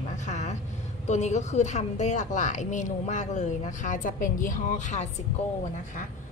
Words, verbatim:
นะคะตัวนี้ก็คือทำได้หลากหลายเมนูมากเลยนะคะจะเป็นยี่ห้อคาซิโก้นะคะ